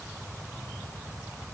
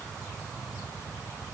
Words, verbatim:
(no speech)